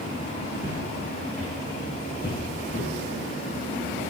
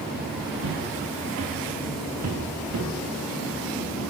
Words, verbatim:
(no speech)